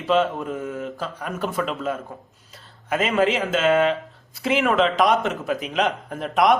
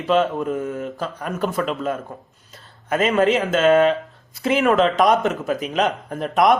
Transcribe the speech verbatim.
கண்டிப்பாக ஒரு அன்கம்ஃபர்டபுளாக இருக்கும். அதே மாதிரி அந்த ஸ்க்ரீனோட டாப் இருக்குது பார்த்தீங்களா, அந்த டாப்